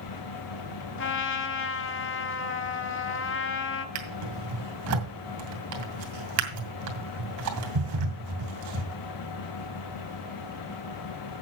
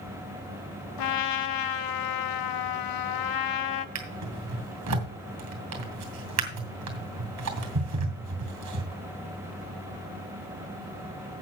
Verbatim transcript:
(no speech)